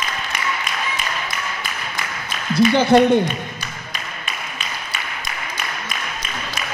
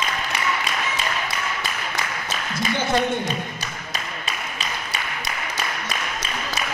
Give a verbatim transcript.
जिजा खर्डे